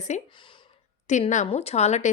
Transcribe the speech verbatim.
తిన్నాము. చాలా